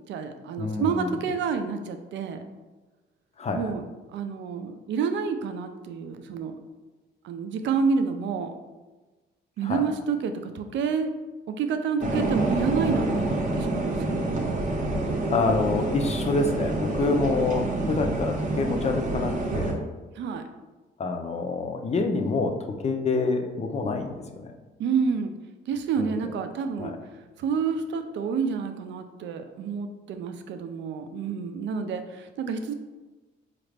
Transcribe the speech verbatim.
じゃあ、あの、スマホが時計代わりになっちゃって、はいはい。もう、あの、いらないかなっていう、その、あの、時間を見るのも、目覚ましはい。時計とか時計置き型の時計ってもういらないなって思ってしまうんですよね。あの、一緒ですね。僕も普段から時計持ち歩かなくて、はい。あの、家にもう時計、僕もないんですよね。うん、ですよね。なんうん。か多分、はい。そういう人って多いんじゃないかなって思ってますけども、うん。なので、なんかひつ